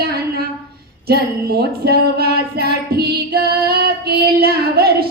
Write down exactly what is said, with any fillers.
जन्मोत्सवासाठी ग केला वर्ष